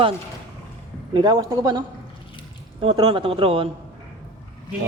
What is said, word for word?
Nanggawas na ko ba, no? Tungotrohon ba? Tungotrohon.